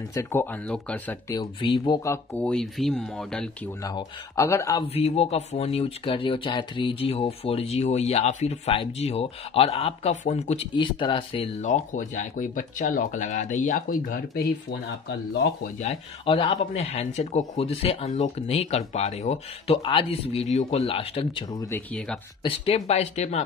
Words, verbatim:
Handset को unlock कर सकते हो, वीवो का कोई भी मॉडल क्यों ना हो। अगर आप वीवो का फोन यूज कर रहे हो, चाहे थ्री जी हो, फोर जी हो या फिर फाइव जी हो, और आपका फोन कुछ इस तरह से लॉक हो जाए, कोई बच्चा लॉक लगा दे या कोई घर पे ही फोन आपका लॉक हो जाए और आप अपने हैंडसेट को खुद से अनलॉक नहीं कर पा रहे हो, तो आज इस वीडियो को लास्ट तक जरूर देखिएगा। Step by step